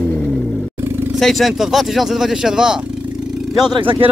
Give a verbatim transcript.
Seicento dwa tysiące dwadzieścia dwa. Piotrek za kierownicą.